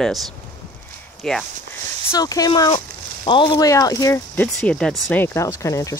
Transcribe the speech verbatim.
is. Yeah. So came out all the way out here. Did see a dead snake. That was kind of interesting.